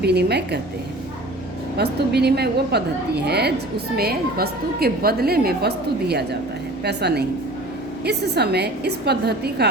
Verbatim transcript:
विनिमय कहते हैं। वस्तु विनिमय वो पद्धति है उसमें वस्तु के बदले में वस्तु दिया जाता है, पैसा नहीं। इस समय इस पद्धति का